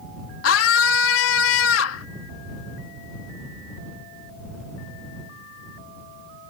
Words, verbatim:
(no speech)